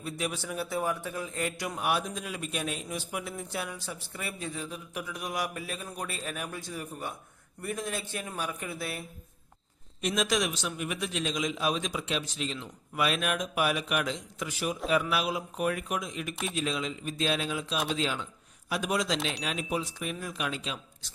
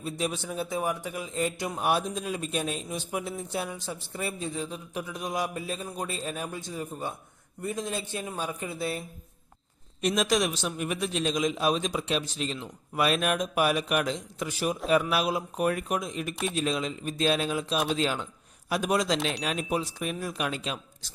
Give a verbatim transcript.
വിദ്യാഭ്യാസ രംഗത്തെ വാർത്തകൾ ഏറ്റവും ആദ്യം തന്നെ ലഭിക്കാനായി ന്യൂസ് പോയിന്റ് എന്ന ചാനൽ സബ്സ്ക്രൈബ് ചെയ്ത് തൊട്ടടുത്തുള്ള ബെല്ലൈക്കൺ കൂടി എനേബിൾ ചെയ്ത് വെക്കുക. വീഡിയോ ലൈക്ക് ചെയ്യാനും മറക്കരുതേ. ഇന്നത്തെ ദിവസം വിവിധ ജില്ലകളിൽ അവധി പ്രഖ്യാപിച്ചിരിക്കുന്നു. വയനാട്, പാലക്കാട്, തൃശൂർ, എറണാകുളം, കോഴിക്കോട്, ഇടുക്കി ജില്ലകളിൽ വിദ്യാലയങ്ങൾക്ക് അവധിയാണ്. അതുപോലെ തന്നെ ഞാനിപ്പോൾ സ്ക്രീനിൽ കാണിക്കാം.